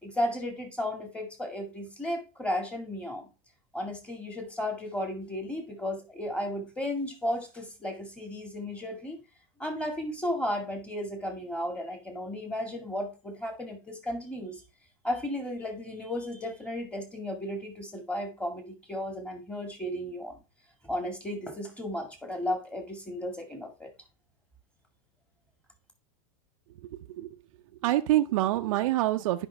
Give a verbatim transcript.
exaggerated sound effects for every slip, crash, and meow. Honestly, you should start recording daily because I I would binge watch this like a series immediately. I'm laughing so hard, my tears are coming out, and I can only imagine what would happen if this continues. I feel like like the universe is definitely testing your ability to survive comedy cures, and I'm here cheering you on. Honestly, this is too much, but I loved every single second of it. I think my, my house of